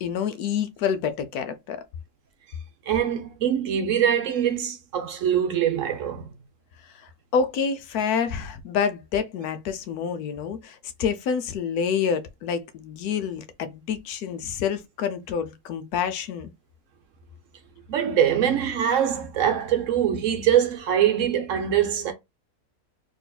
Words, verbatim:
you know, equal better character. And in T V writing, it's absolutely matter. Okay, fair, but that matters more, you know. Stefan's layered like guilt, addiction, self control, compassion. But Damon has depth too. He just hide it under